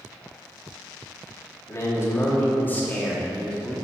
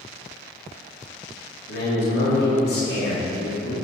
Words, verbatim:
Man is moaning and scared.